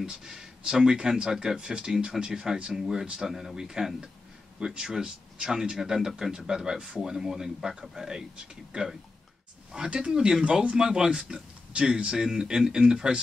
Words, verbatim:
And some weekends I'd get fifteen, twenty thousand words done in a weekend, which was challenging. I'd end up going to bed about four in the morning, back up at eight to keep going. I didn't really involve my wife, Jews, in, in, in the process.